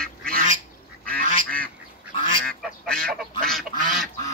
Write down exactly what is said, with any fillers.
(no speech)